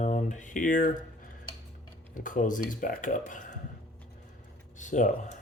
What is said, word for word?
around here and close these back up. So